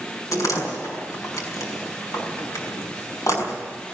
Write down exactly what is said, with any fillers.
(no speech)